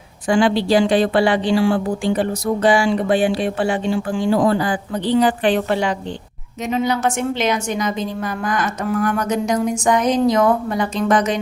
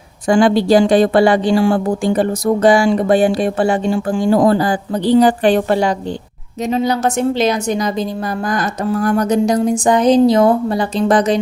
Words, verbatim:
Sana bigyan kayo palagi ng mabuting kalusugan, gabayan kayo palagi ng Panginoon at mag-ingat kayo palagi. Ganun lang kasimple ang sinabi ni Mama at ang mga magandang mensahe nyo, malaking bagay